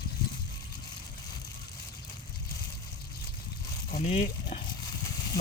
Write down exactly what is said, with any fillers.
ตอนนี้